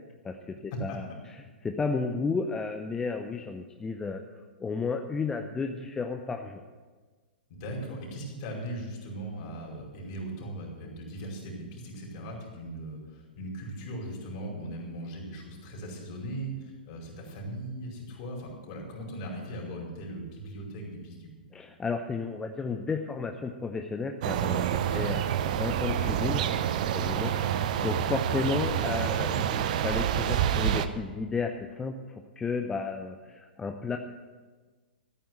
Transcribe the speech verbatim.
parce que c'est pas, c'est pas mon goût, euh, mais euh, oui, j'en utilise euh, au moins une à deux différentes par jour. D'accord, et qu'est-ce qui t'a amené justement à, heu, aimer autant, bah, même de diversité d'épices et cetera? Tu es d'une, heu, d'une culture justement où on aime manger des choses très assaisonnées, heu, c'est ta famille, c'est toi? Enfin voilà, comment tu en es arrivé à avoir une telle, heu, bibliothèque d'épices du coup? Alors c'est, une- on va dire, une déformation professionnelle, c'est-à-dire que j'ai fait euh, vingt ans de cuisine, quasiment. Donc forcément, euh, il fallait toujours trouver des petites idées assez simples pour que bah, un plat